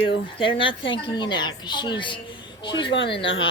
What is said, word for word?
They're not thanking you now because she's she's running the hot.